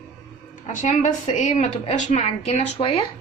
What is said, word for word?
عشان بس ايه ما تبقاش معجنه شويه.